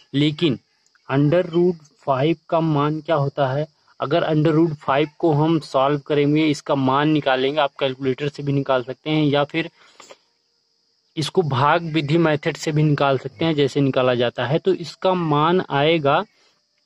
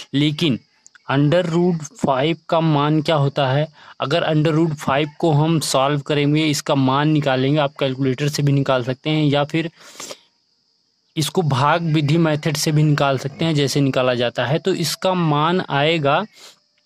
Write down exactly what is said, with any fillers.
लेकिन under root five का मान क्या होता है, अगर अंडर रूट फाइव को हम सॉल्व करेंगे, इसका मान निकालेंगे, आप कैलकुलेटर से भी निकाल सकते हैं या फिर इसको भाग विधि मेथड से भी निकाल सकते हैं जैसे निकाला जाता है, तो इसका मान आएगा